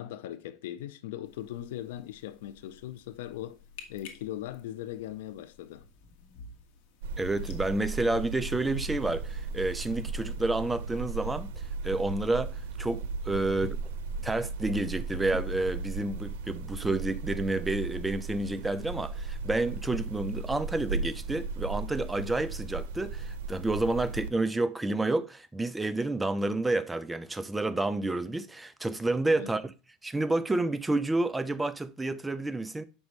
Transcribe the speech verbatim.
da hareketliydi. Şimdi oturduğumuz yerden iş yapmaya çalışıyoruz. Bu sefer o e, kilolar bizlere gelmeye başladı. Evet, ben mesela bir de şöyle bir şey var. Ee, şimdiki çocuklara anlattığınız zaman e, onlara çok e, ters de gelecektir veya e, bizim bu, bu söylediklerimi be, benimsemeyeceklerdir ama ben çocukluğumda Antalya'da geçti ve Antalya acayip sıcaktı. Tabii o zamanlar teknoloji yok, klima yok. Biz evlerin damlarında yatardık, yani çatılara dam diyoruz biz. Çatılarında yatardık. Şimdi bakıyorum bir çocuğu acaba çatıda yatırabilir misin?